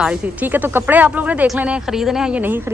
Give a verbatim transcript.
आ रही थी। ठीक है, तो कपड़े आप लोगों ने देख लेने हैं, खरीदने हैं ये नहीं खरीद